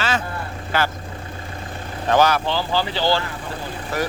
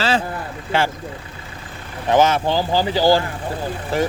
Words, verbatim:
นะครับแต่ว่าพร้อมพร้อมที่จะโอนซื้อ